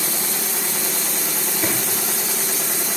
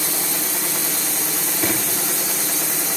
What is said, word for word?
(no speech)